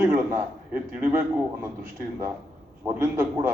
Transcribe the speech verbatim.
ಎತ್ತಿ ಹಿಡಿಬೇಕು ಅನ್ನೋ ದೃಷ್ಟಿಯಿಂದ ಮೊದಲಿಂದ ಕೂಡ